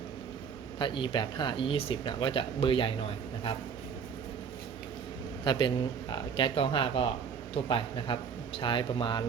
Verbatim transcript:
ถ้า อี แปดสิบห้า อี ยี่สิบเนี่ยก็จะเบอร์ใหญ่หน่อยนะครับถ้าเป็นแก๊สเก้าสิบห้าก็ทั่วไปนะครับใช้ประมาณ